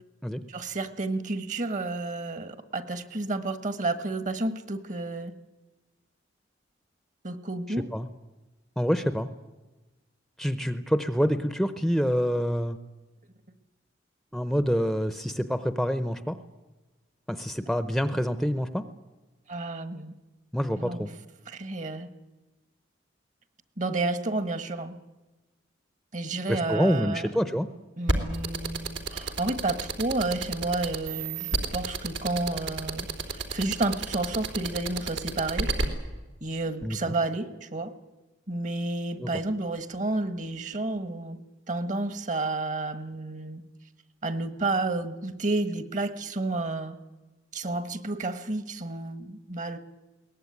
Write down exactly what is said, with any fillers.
Vas-y. Genre certaines cultures, heu, attachent plus d'importance à la présentation plutôt que que qu'au Je sais goût. pas. En vrai, je sais pas. Tu tu toi, tu vois des cultures qui, heu, en mode, heu, si c'est pas préparé, ils mangent pas? Enfin, si c'est pas bien présenté, ils mangent pas? Hem, Moi, je vois pas en trop. vrai, heu, dans des restaurants, bien sûr, hein. Et je dirais, Restaurant ou même chez toi, tu vois? heu, mmh, en vrai pas trop, heu, chez moi, heu, je pense que quand, heu, je fais juste un peu en sorte que les aliments soient séparés et heu, ça va OK. aller, tu vois? Mais par D'accord. exemple, au restaurant, les gens ont tendance à, mmh, à ne pas, heu, goûter les plats qui sont, heu, qui sont un petit peu cafouis, qui sont mal